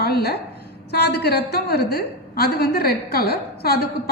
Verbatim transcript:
காலில். ஸோ அதுக்கு ரத்தம் வருது, அது வந்து ரெட் கலர். ஸோ அதுக்கு